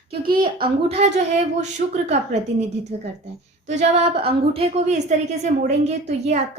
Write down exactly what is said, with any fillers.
क्योंकि अंगूठा जो है वो शुक्र का प्रतिनिधित्व करता है। तो जब आप अंगूठे को भी इस तरीके से मोड़ेंगे तो ये आपका